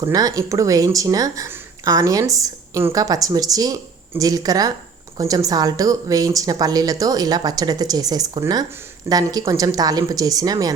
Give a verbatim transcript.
ఇప్పుడు వేయించిన ఆనియన్స్ ఇంకా పచ్చిమిర్చి, జీలకర్ర, కొంచెం సాల్ట్, వేయించిన పల్లీలతో ఇలా పచ్చడి అయితే చేసేసుకున్నా. దానికి కొంచెం తాలింపు చేసిన మీ